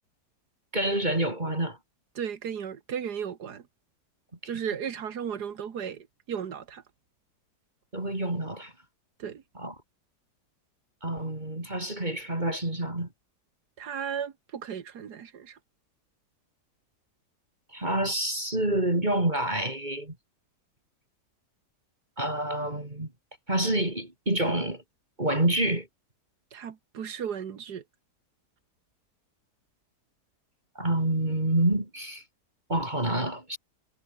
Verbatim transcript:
跟人有关的。对，跟有跟人有关，就是日常生活中都会用到它。都会用到它。对，好，嗯，它是可以穿在身上的。它不可以穿在身上。它是用来，嗯，它是一一种文具。它不是文具。嗯，哇，好难啊！